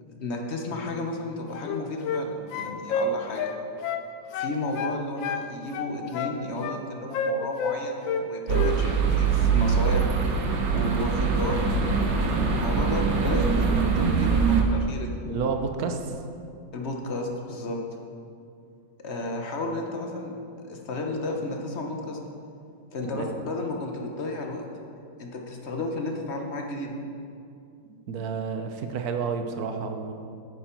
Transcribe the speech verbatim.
إنك تسمع حاجة مثلًا تبقى حاجة مفيدة فعلًا، يعني أقول لك حاجة، في موضوع اللي هو يجيبوا اتنين يقعدوا يتكلموا في موضوع معين ويبدأوا يكشفوا فيه في نصايح وخبرات، الموضوع ده بدأ يبقى منتشر جدًا الفترة الأخيرة دي. اللي هو بودكاست. البودكاست بالضبط. آآ حاول إن أنت مثلًا استغل ده في إنك تسمع بودكاست، فأنت بس ده بدل ما كنت بتضيّع الوقت، أنت بتستخدمه في إن أنت تتعلم حاجات جديدة. ده فكرة حلوة أوي بصراحة.